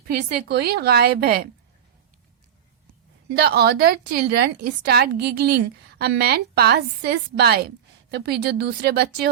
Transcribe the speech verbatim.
फिर से कोई गायब है। The other children start giggling. A man passes by. तो फिर जो दूसरे बच्चे